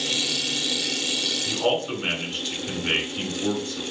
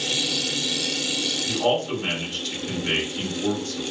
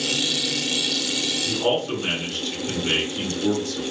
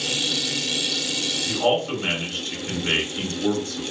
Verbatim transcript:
He also managed to convey key works of